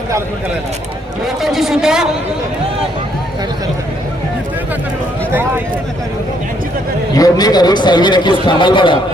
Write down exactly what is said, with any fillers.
युवकांची सुद्धा योजनेकरून सर्व नक्कीच थांबायला